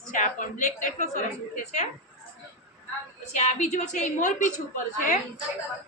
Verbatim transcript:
છે આ પણ બ્લેક તો એટલો સરસ ઉઠે છે. પછી આ બીજો છે એ મોરપીંછ ઉપર છે.